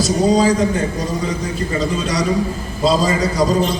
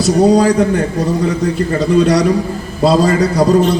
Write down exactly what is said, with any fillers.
സുഗമമായി തന്നെ കോതമംഗലത്തേക്ക് കടന്നു വരാനും ബാബായുടെ ഖബർ